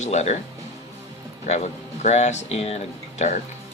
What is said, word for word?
letter, grab a grass and a dark.